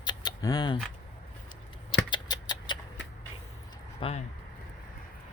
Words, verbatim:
ไป